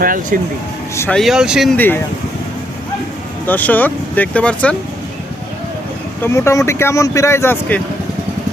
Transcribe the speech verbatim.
শাহিওয়াল সিন্ধি, শাহিওয়াল সিন্ধি দর্শক দেখতে পাচ্ছেন। তো মোটামুটি কেমন প্রাইস আজকে?